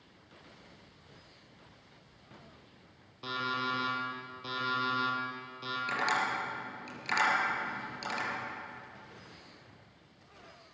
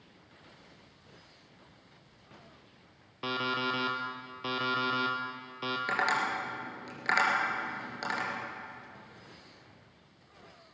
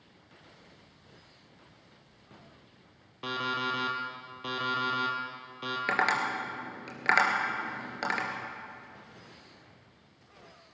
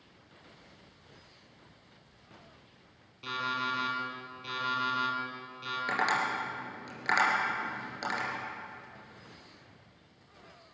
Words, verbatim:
(no speech)